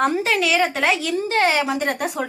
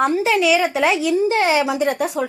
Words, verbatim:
அந்த நேரத்துல இந்த மந்திரத்தை சொல்